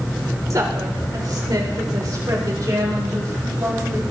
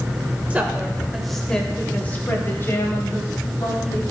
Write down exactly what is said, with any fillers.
So I just have to just spread the jam on the